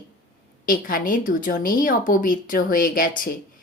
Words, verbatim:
এখানে দুজনেই অপবিত্র হয়ে গেছে।